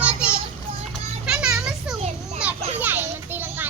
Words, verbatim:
ปกติถ้าน้ำมันสูงแบบผู้ใหญ่มันตีลังกา